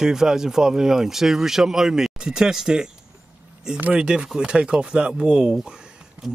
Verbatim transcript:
two thousand five hundred ohms. So with some ohming, to test it, it's very difficult to take off that wall